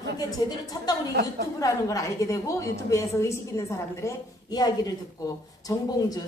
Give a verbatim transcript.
그렇게 제대로 찾다 우리 유튜브라는 걸 알게 되고 유튜브에서 의식 있는 사람들의 이야기를 듣고 정봉주